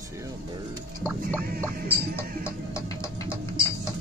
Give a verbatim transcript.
See how bird.